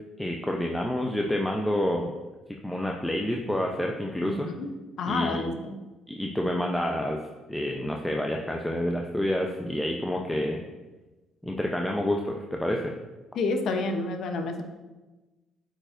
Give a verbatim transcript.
eh, coordinamos, yo te mando así como una playlist, puedo hacerte incluso, Ah, dale, y, sí. y tú me mandas, eh, no sé, varias canciones de las tuyas y ahí como que intercambiamos gustos, ¿te parece? Sí, está bien, es buena mesa.